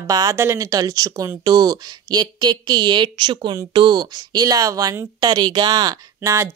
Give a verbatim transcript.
బాధలని తలుచుకుంటూ ఎక్కెక్కి ఏడ్చుకుంటూ ఇలా ఒంటరిగా నా